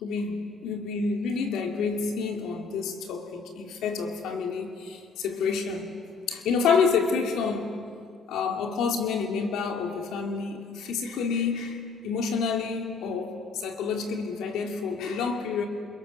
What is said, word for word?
we we've been really digressing on this topic, effect of family separation. You know, family separation um, occurs when a member of the family physically, emotionally, or psychologically divided for a long period